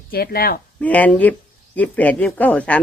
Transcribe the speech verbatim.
เจ็ดแล้วแม่นยิบยิบแปดยิบเก้าสาม